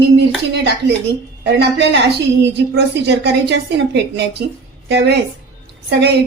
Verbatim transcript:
मी मिरचीने टाकलेली, कारण आपल्याला अशी ही जी प्रोसिजर करायची असते ना फेटण्याची, त्यावेळेस सगळे